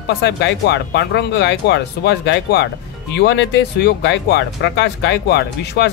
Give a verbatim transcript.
अप्पासाहेब गायकवाड, पांडुरंग गायकवाड, सुभाष गायकवाड, युवा नेते सुयोग गायकवाड, प्रकाश गायकवाड, विश्वास